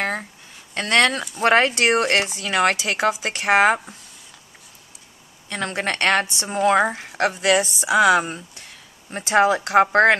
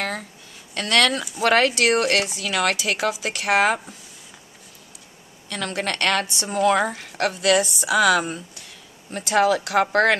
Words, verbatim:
there. And then what I do is, you know, I take off the cap, and I'm going to add some more of this um, metallic copper. And